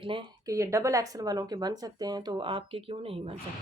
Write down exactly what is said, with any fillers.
लें कि ये डबल एक्सल वालों के बन सकते हैं, तो आपके क्यों नहीं बन सकते।